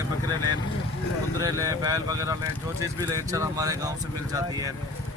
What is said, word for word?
बकरे लें, कुंदरे लें, बैल वगैरह लें, जो चीज़ भी लें सर हमारे गांव से मिल जाती है।